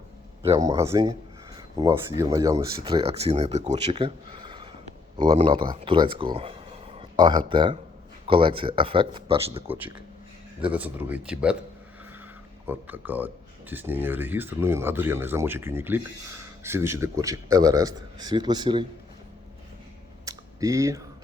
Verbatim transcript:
Прямо в магазині у нас є в наявності три акційних декорчики. Ламіната турецького АГТ, колекція Ефект, перший декорчик. дев'ятсот другий Тібет. От така от тиснення регістр. Ну він одуренний замочок Юніклік. Слідуючий декорчик Еверест, світло-сірий. І